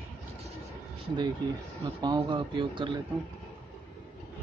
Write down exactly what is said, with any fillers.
देखिए मैं पाँव का उपयोग कर लेता हूँ।